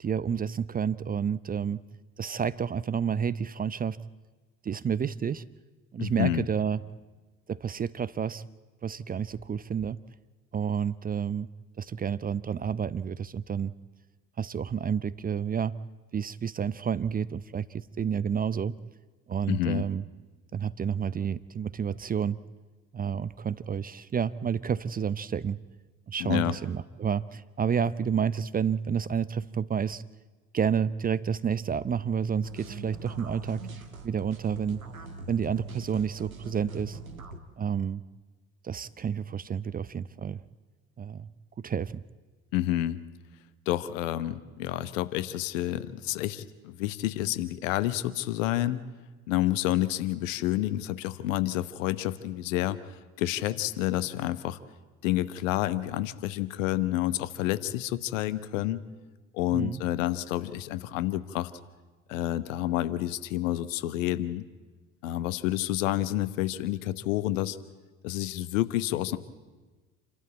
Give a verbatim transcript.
die ihr umsetzen könnt. Und, ähm, das zeigt auch einfach noch mal: „Hey, die Freundschaft, die ist mir wichtig und ich merke, Mhm. da da passiert grad was, was ich gar nicht so cool finde und, ähm, dass du gerne dran dran arbeiten würdest.“ Und dann hast du auch 'n Einblick, äh, ja, wie's wie's deinen Freunden geht und vielleicht geht's denen ja genauso. Und, Mhm. ähm, dann habt ihr noch mal die die Motivation, äh, und könnt euch, ja, mal die Köpfe zusammenstecken und schauen, was Ja. ihr macht. Aber aber ja, wie du meintest, wenn wenn das eine Treffen vorbei ist, gerne direkt das nächste abmachen, weil sonst geht's vielleicht doch im Alltag wieder unter, wenn wenn die andere Person nicht so präsent ist. Ähm, das kann ich mir vorstellen, würde auf jeden Fall, äh, gut helfen. Mhm. Doch, ähm, ja, ich glaube echt, dass wir dass es echt wichtig ist, irgendwie ehrlich so zu sein. Ne, man muss ja auch nix irgendwie beschönigen. Das habe ich auch immer an dieser Freundschaft irgendwie sehr geschätzt, ne, dass wir einfach Dinge klar irgendwie ansprechen können, ne, uns auch verletzlich so zeigen können. Und, Mhm. äh, dann ist es, glaube ich, echt einfach angebracht, äh, da mal über dieses Thema so zu reden. Äh, was würdest du sagen, sind denn vielleicht so Indikatoren, dass dass es sich wirklich so aus 'n